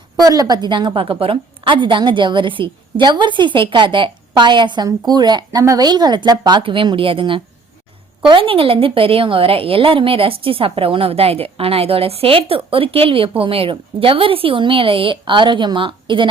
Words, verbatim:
பொருளை பத்தி தாங்க பார்க்க போறோம். அதுதாங்க ஜவ்வரிசி. ஜவ்வரிசி சேர்க்காத பாயாசம் கூழை நம்ம வெயில் காலத்துல பார்க்கவே முடியாதுங்க. குழந்தைங்கள்ல இருந்து பெரியவங்க வர எல்லாருமே ரசிச்சு சாப்பிட்ற உணவு தான் இது. ஆனா இதோட சேர்த்து ஒரு கேள்வி எப்பவுமே எழும், ஜவ்வரிசி உண்மையிலேயே ஆரோக்கியமா? இது